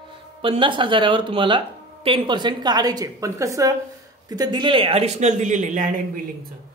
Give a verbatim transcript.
पन्नास हजारावर तुम्हाला टेन पर्सेंट काढायचे, पण कसं तिथे दिलेलं आहे ॲडिशनल दिलेलं आहे लँड अँड बिल्डिंगचं.